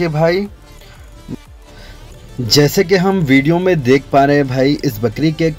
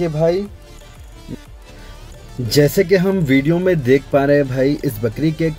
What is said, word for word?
भाई जैसे कि हम वीडियो में देख पा रहे हैं भाई, इस बकरी के